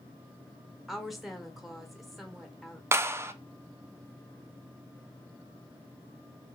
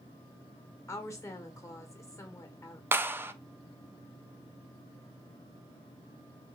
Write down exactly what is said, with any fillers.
Our Santa Claus is somewhat out.